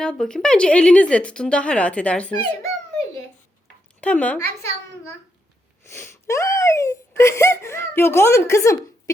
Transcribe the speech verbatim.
Al bakayım. Bence elinizle tutun, daha rahat edersiniz. Hayır, ben böyle. Tamam. Abi sen bunu. Ay. Yok oğlum kızım.